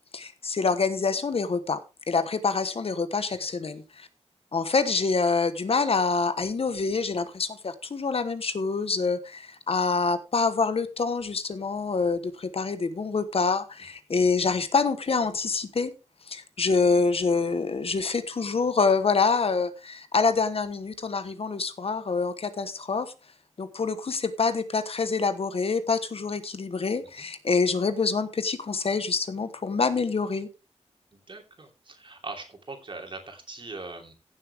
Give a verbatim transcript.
C'est l'organisation des repas et la préparation des repas chaque semaine. En fait, j'ai euh, du mal à, à innover, j'ai l'impression de faire toujours la même chose, euh, à pas avoir le temps justement euh, de préparer des bons repas et j'arrive pas non plus à anticiper. Je, je, je fais toujours, euh, voilà, euh, à la dernière minute en arrivant le soir euh, en catastrophe. Donc pour le coup, c'est pas des plats très élaborés, pas toujours équilibrés et j'aurais besoin de petits conseils justement pour m'améliorer. D'accord. Alors je comprends que la la partie, hem